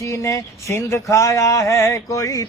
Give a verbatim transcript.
किसी ने सिंध खाया है कोई